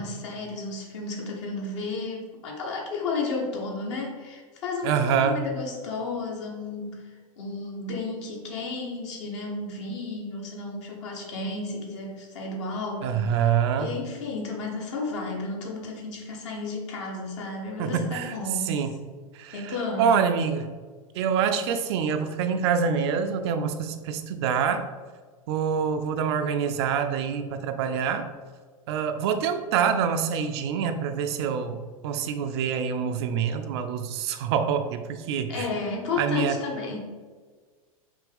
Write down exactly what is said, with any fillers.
as séries, os filmes que eu tô querendo ver, aquela aquele rolê de outono, né. Faz um uma Aham. comida gostosa, um um drink quente, né, um vinho, ou se não um chocolate quente, se quiser sair do álcool. E Aham. enfim, tô mais nessa vibe, eu não tô muito a fim de ficar saindo de casa, sabe. Mas você tá como? Sim. Tem plano? Olha, amiga, eu acho que assim, eu vou ficar em casa mesmo, eu tenho algumas coisas para estudar, vou, vou dar uma organizada aí para trabalhar. Ah, vou tentar dar uma saidinha para ver se eu consigo ver aí um movimento, uma luz do sol, porque É, é a importante minha, também.